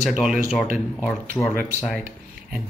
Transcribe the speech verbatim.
at olios dot in or through our website. And